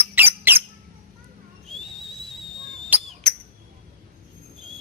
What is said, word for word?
(no speech)